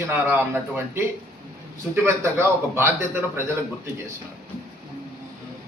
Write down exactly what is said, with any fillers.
చేసినారా అన్నటువంటి శుతిమెత్తగా ఒక బాధ్యతను ప్రజలకు గుర్తు చేసినారు.